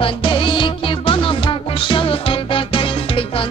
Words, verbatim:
Şeytan değil ki bana bu uşağı aldat. Şeytan